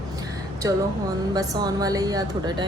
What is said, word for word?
ਚਲੋ ਹੁਣ ਬਸ ਆਉਣ ਵਾਲੇ ਹੀ ਆ, ਥੋੜਾ ਟਾਈਮ